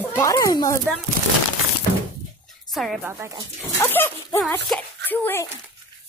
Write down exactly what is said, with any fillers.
Water mode them. Sorry about that, guys. Okay, then let's get to it.